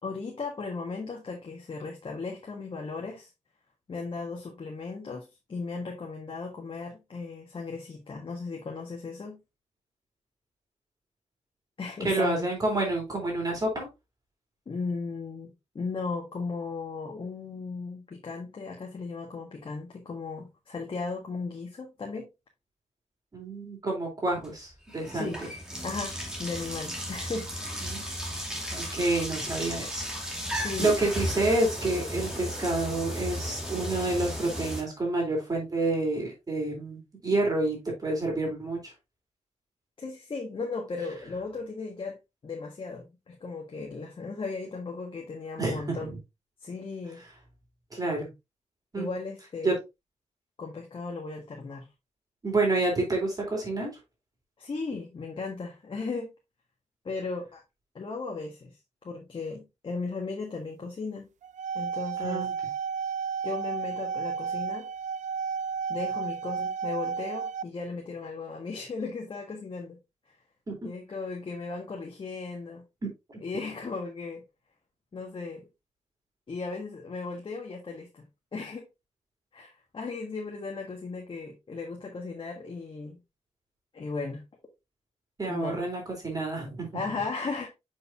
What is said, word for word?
Ahorita, por el momento, hasta que se restablezcan mis valores, me han dado suplementos y me han recomendado comer eh, sangrecita. No sé si conoces eso. La Que lo sangre. hacen como en un- como en una sopa. Mm, no, como un picante, acá se le llama como picante, como salteado, como un guiso también. Mm, como cuajos de Sí, sangre. ajá, de animal. Ok, no sabía eso. Lo Sí, que sí sé es que el pescado es una de las proteínas con mayor fuente de, de, mm, hierro y te puede servir mucho. sí, sí, sí, no, no, pero lo otro tiene ya demasiado. Es como que la sangre no sabía yo tampoco que tenía un montón. Sí, Claro. Mm. igual Yo, este, con pescado lo voy a alternar. bueno, ¿y a ti te gusta cocinar? Sí, me encanta, pero a- lo hago a veces, porque en mi familia también cocina. Ah, Entonces, ok. yo me meto a la cocina, dejo mis cosas, me volteo y ya le metieron algo a mí en lo que estaba cocinando. Y es como que me van corrigiendo. Y es como que, no sé, y a veces me volteo y ya está listo. Alguien siempre está en la cocina que le gusta cocinar y, y bueno, Te ni ahorra modo. en la cocinada. Ajá.